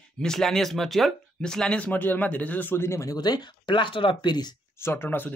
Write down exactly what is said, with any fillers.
miscellaneous material miscellaneous मटेरियलमा धेरै जसो सोधिने भनेको चाहिँ प्लास्टर अफ पेरिस सर्ट टर्ममा